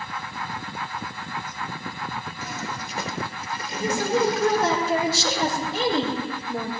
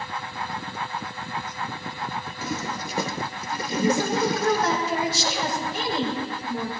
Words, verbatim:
Example, the girl that carriage has many more